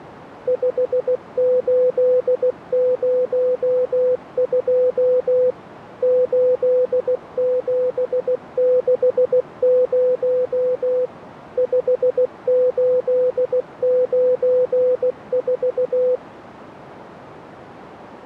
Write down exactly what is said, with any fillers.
(no speech)